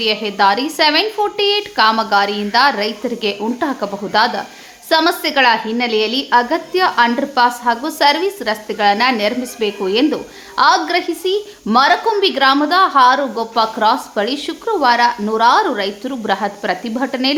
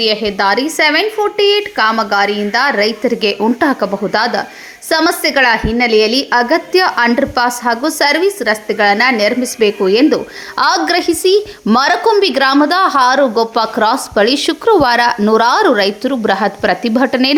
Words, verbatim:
ಹೆದ್ದಾರಿ seven forty eight ಕಾಮಗಾರಿಯಿಂದ ರೈತರಿಗೆ ಉಂಟಾಗಬಹುದಾದ ಸಮಸ್ಯೆಗಳ ಹಿನ್ನೆಲೆಯಲ್ಲಿ ಅಗತ್ಯ ಅಂಡರ್ ಪಾಸ್ ಹಾಗೂ ಸರ್ವಿಸ್ ರಸ್ತೆಗಳನ್ನು ನಿರ್ಮಿಸಬೇಕು ಎಂದು ಆಗ್ರಹಿಸಿ ಮರಕೊಂಬಿ ಗ್ರಾಮದ ಹಾರುಗೊಪ್ಪ ಕ್ರಾಸ್ ಬಳಿ ಶುಕ್ರವಾರ ನೂರಾರು ರೈತರು ಬೃಹತ್ ಪ್ರತಿಭಟನೆ